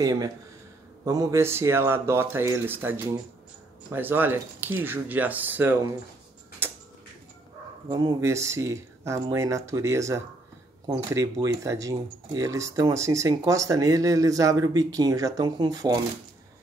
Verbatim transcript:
fêmea. Vamos ver se ela adota eles, tadinho. Mas olha, que judiação, meu. Vamos ver se a mãe natureza contribui, tadinho. E eles estão assim, você encosta nele, eles abrem o biquinho, já estão com fome.